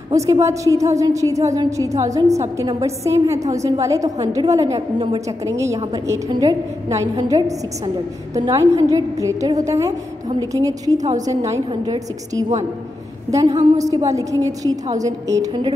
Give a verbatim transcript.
उसके बाद three thousand three thousand three thousand सबके नंबर सेम है थाउजेंड वाले, तो हंड्रेड वाला नंबर चेक करेंगे। यहाँ पर eight hundred, nine hundred, six hundred, तो नाइन हंड्रेड ग्रेटर होता है तो हम लिखेंगे three thousand nine hundred sixty one. Then हम उसके बाद लिखेंगे थ्री थाउजेंड एट हंड्रेड